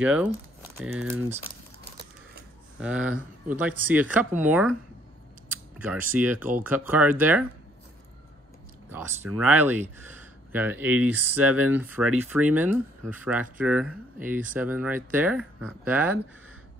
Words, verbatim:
Go, and uh, would like to see a couple more. Garcia Gold Cup card there. Austin Riley. We've got an eighty-seven Freddie Freeman. Refractor eighty-seven right there. Not bad.